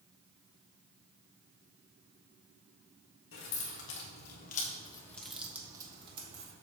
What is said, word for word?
(no speech)